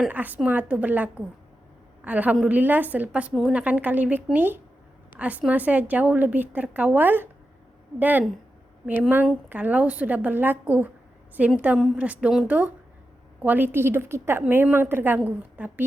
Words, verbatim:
Asma itu berlaku. Alhamdulillah selepas menggunakan Kaliwik ni, asma saya jauh lebih terkawal, dan memang kalau sudah berlaku simptom resdung tu, kualiti hidup kita memang terganggu. Tapi